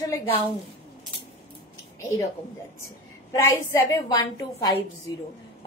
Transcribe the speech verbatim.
আসলে গাউন এইরকম যাচ্ছে, প্রাইস যাবে ওয়ান টু ফাইভ জিরো।